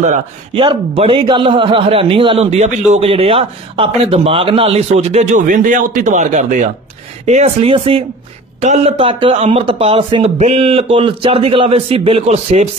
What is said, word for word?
यार बड़ी गल हैरानी गल हुंदी आ भी लोग जिहड़े आ अपने दिमाग नाल नहीं सोचते, जो वेंदे आ उत्ती तवार करदे आ। इह असलीयत सी। कल तक अमृतपाल सिंह बिल्कुल चढ़दी कला विच सी, बिल्कुल सेफ सी।